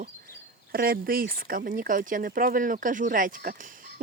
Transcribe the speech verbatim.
редиска. Мені кажуть, я неправильно кажу редька.